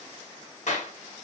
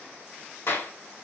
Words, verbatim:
(no speech)